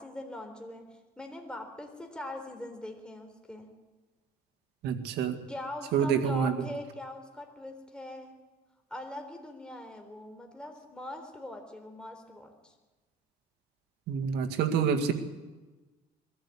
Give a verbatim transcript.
Season launch हुए, मैंने वापस से चार सीजन्स देखे हैं उसके। अच्छा। क्या छोड़, उसका देखूंगा प्लॉट है, अभी। क्या उसका ट्विस्ट है, अलग ही दुनिया है वो, मतलब मस्ट वॉच है वो, मस्ट वॉच। हम्म, आजकल तो वेब सीरीज